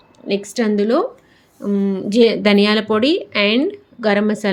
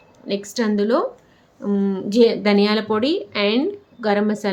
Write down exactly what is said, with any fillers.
next అందులో ధనియాల పొడి అండ్ గరం మసాలా